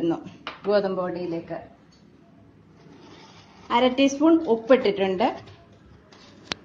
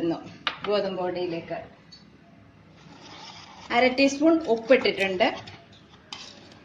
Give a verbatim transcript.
ഗോതമ്പ് പൊടിയിലേക്ക് അര ടീസ്പൂൺ ഉപ്പിട്ടിട്ടുണ്ട്.